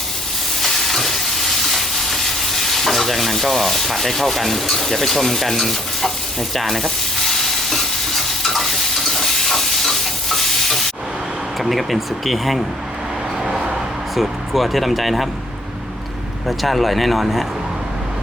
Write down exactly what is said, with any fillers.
หลังจากนั้นก็ผัดให้เข้ากันเดี๋ยวไปชมกันในจานนะครับครับนี่ก็เป็นสุกี้แห้งสูตรครัวที่ทำใจนะครับรสชาติอร่อยแน่นอนนะฮะ